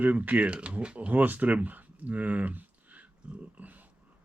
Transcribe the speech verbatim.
ринки гострим е,